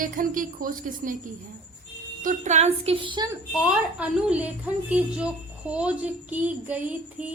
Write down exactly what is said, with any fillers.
लेखन की खोज किसने की है? तो ट्रांसक्रिप्शन और अनुलेखन की जो खोज की गई थी